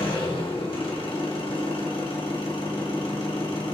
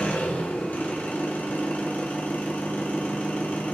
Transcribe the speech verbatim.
(no speech)